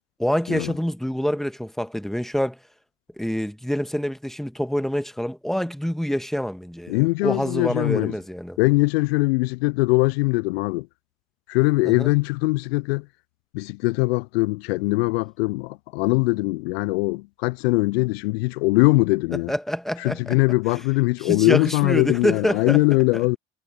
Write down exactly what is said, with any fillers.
O anki Yok. yaşadığımız duygular bile çok farklıydı. Ben şu an e, gidelim seninle birlikte şimdi top oynamaya çıkalım. O anki duyguyu yaşayamam bence ya. O İmkansız hazzı bana yaşayamayız. vermez yani. Ben geçen şöyle bir bisikletle dolaşayım dedim abi. Şöyle bir Aha. evden çıktım bisikletle. Bisiklete baktım, kendime baktım. Anıl dedim yani o kaç sene önceydi şimdi hiç oluyor mu dedim ya. Şu tipine bir bak dedim hiç Hiç oluyor mu sana yakışmıyor dedim yani. dedi. Aynen öyle abi.